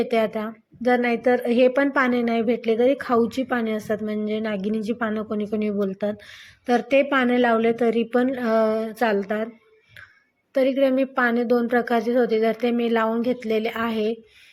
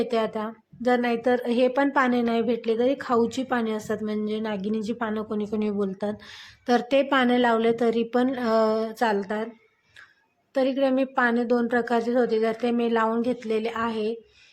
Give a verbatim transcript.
येते आता. जर नाहीतर हे पण पाने नाही भेटले तरी खाऊची पाने असतात, म्हणजे नागिनीची पानं कोणी कोणी बोलतात, तर ते पाने लावले तरी पण चालतात. तर इकडे मी पाने दोन प्रकारचेच होते तर ते मी लावून घेतलेले आहे.